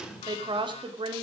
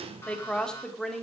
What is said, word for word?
They crossed the grinning